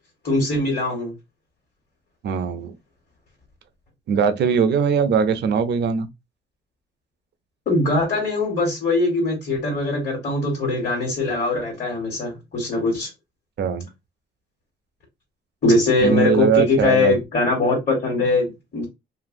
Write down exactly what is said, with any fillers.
तुमसे मिला हूँ। हाँ, गाते भी हो गया भाई, आप गा के सुनाओ कोई गाना। गाता नहीं हूँ, बस वही है कि मैं थिएटर वगैरह करता हूँ तो थोड़े गाने से लगाव रहता है हमेशा, कुछ ना कुछ। अच्छा। जैसे मेरे मुझे को लगा केके का शायद आप। ये गाना बहुत पसंद है।